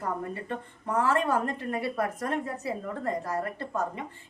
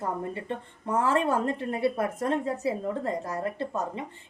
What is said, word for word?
Comment ഇട്ടോ. മാറി വന്നിട്ടുണ്ടെങ്കിൽ പഠിച്ചവനെ വിചാരിച്ച് എന്നോട് ഡയറക്റ്റ് പറഞ്ഞു.